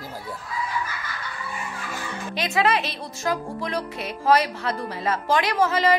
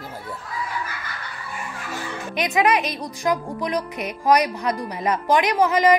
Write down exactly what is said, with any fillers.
এছাড়া এই উৎসব উপলক্ষে হয় ভাদু মেলা, পরে মহালয়ার